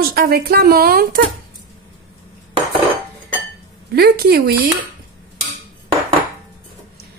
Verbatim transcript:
Avec la menthe, le kiwi,